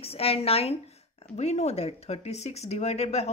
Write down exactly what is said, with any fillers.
and nine, we know that thirty-six divided by how